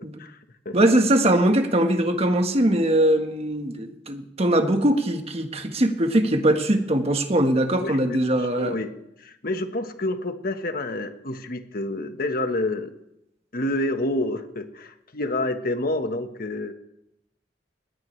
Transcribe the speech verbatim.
Ouais, c'est ça, c'est un manga que tu as envie de recommencer, mais euh, t- t'en as beaucoup qui, qui critiquent le fait qu'il n'y ait pas de suite. T'en penses quoi? On est d'accord Oui, qu'on a déjà. oui. Mais je pense qu'on peut bien faire un- une suite. Euh, Déjà, le, le héros Kira était mort, donc euh,